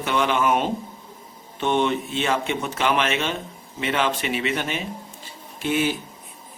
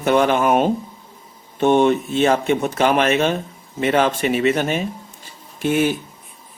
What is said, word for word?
करवा रहा हूँ, तो ये आपके बहुत काम आएगा। मेरा आपसे निवेदन है कि